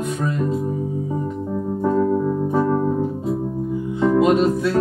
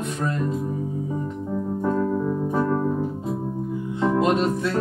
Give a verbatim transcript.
friend. What a thing